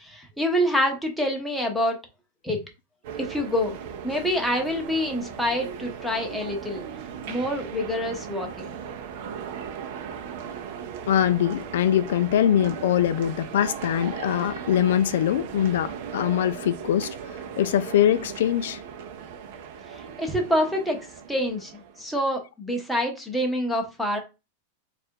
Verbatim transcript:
You will have to tell me about it if you go. Maybe I will be inspired to try a little more vigorous walking. Uh, deal. And you can tell me all about the pasta and uh, limoncello on the Amalfi Coast. It's a fair exchange. It's a perfect exchange. So, besides dreaming of far